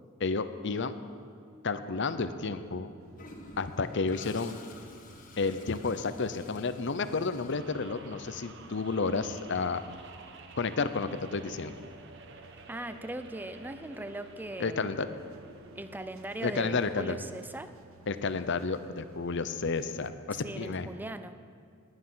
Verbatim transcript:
ellos iban calculando el tiempo hasta que ellos hicieron el tiempo exacto de cierta manera. No me acuerdo el nombre de este reloj, no sé si tú logras uh, conectar con lo que te estoy diciendo. Ah, creo que no es el reloj que... El calendario. El calendario, el de, calendario de Julio el calendario. César. El calendario de Julio César. O sea, sí, el italiano.